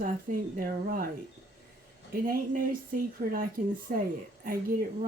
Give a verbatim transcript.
I think they're right. It ain't no secret I can say it. I get it right.